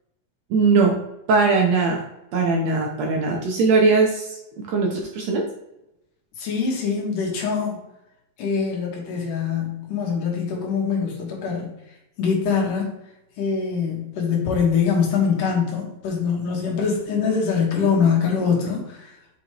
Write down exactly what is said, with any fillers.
No, para nada, para nada, para nada. ¿Tú sí lo harías con otras personas? Sí, sí, de hecho, eh, lo que te decía como hace un ratito, como me gusta tocar guitarra, eh, pues de por ende, digamos, también canto, pues no, no siempre es, es necesario que lo uno haga lo otro,